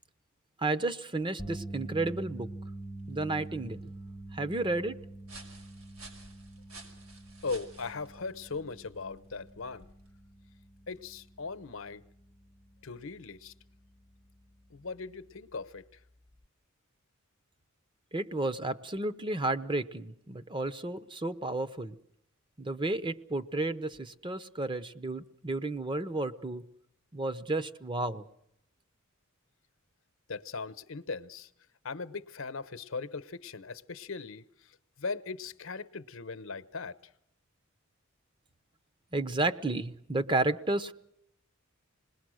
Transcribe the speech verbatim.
I just finished this incredible book, The Nightingale. Have you read it? Oh, I have heard so much about that one. It's on my to read list. What did you think of it? It was absolutely heartbreaking, but also so powerful. The way it portrayed the sisters' courage du- during World War two was just wow. That sounds intense. I'm a big fan of historical fiction, especially when it's character driven like that. Exactly. The characters